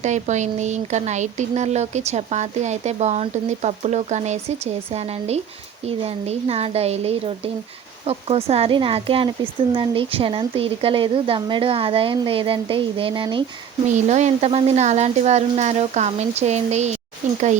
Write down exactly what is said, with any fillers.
అయిపోయింది. ఇంకా నైట్ డిన్నర్లోకి చపాతీ అయితే బాగుంటుంది పప్పులోకి అనేసి చేశానండి. ఇదండి నా డైలీ రొటీన్. ఒక్కోసారి నాకే అనిపిస్తుందండి క్షణం తీరిక లేదు, దమ్మెడు ఆదాయం లేదంటే ఇదేనని. మీలో ఎంతమంది నాలాంటి వారు ఉన్నారో కామెంట్ చేయండి. ఇంకా